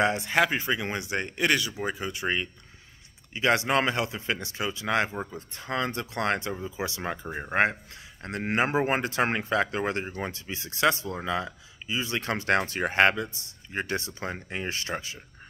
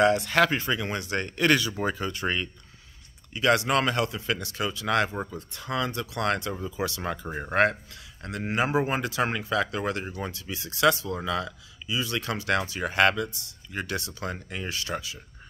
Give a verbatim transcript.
Guys, happy freaking Wednesday. It is your boy Coach Reed. You guys know I'm a health and fitness coach, and I have worked with tons of clients over the course of my career, right? And the number one determining factor whether you're going to be successful or not usually comes down to your habits, your discipline, and your structure.